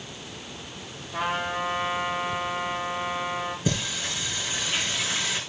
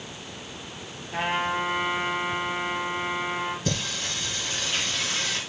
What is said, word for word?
(no speech)